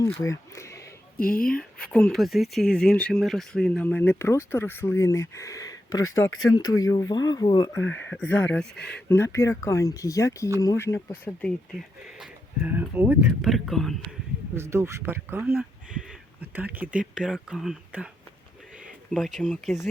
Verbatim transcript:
клумби. І в композиції з іншими рослинами. Не просто рослини, просто акцентую увагу зараз на піраканті, як її можна посадити. От паркан. Вздовж паркана отак іде піраканта. Бачимо кизи.